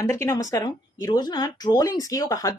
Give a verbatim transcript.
అందరికీ నమస్కారం। ఈ రోజున ట్రోలింగ్స్ కి ఒక హద్దు